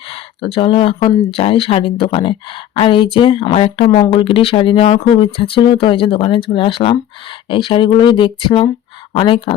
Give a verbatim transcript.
তো চলো এখন যাই শাড়ির দোকানে। আর এই যে আমার একটা মঙ্গলগিরি শাড়ি নেওয়ার খুব ইচ্ছা ছিল, তো এই যে দোকানে চলে আসলাম, এই শাড়িগুলোই দেখছিলাম, অনেক